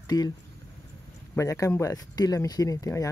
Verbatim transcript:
steel. Banyakkan buat steel lah mesin ni. Tengok yang